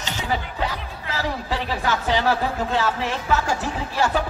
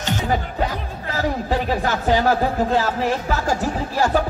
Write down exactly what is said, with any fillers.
मैं ट्रैक के साथ सहमत हूँ, क्योंकि आपने एक बात का जिक्र किया, सब